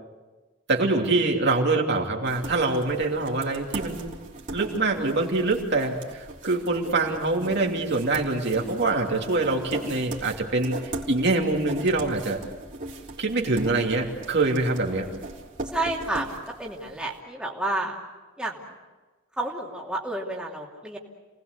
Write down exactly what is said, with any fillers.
แต่ก็อยู่ที่เราด้วยหรือเปล่าครับว่า ถ้าเราไม่ได้เล่าอะไรที่มันลึกมาก หรือบางทีลึกแต่คือคนฟังเขาไม่ได้มีส่วนได้ส่วนเสีย เขาก็อาจจะช่วยเราคิดใน อาจจะเป็นอีกแง่มุมหนึ่งที่เราอาจจะคิดไม่ถึง อะไรอย่างเงี้ย เคยไหมครับแบบเนี้ย? ใช่ค่ะ มันก็เป็นอย่างนั้นแหละ ที่แบบว่า อย่าง เขาถึงบอกว่า เออ เวลาเราเครียด